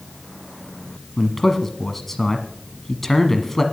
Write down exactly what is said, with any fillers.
When Teufelsbürst saw it, he turned and fled.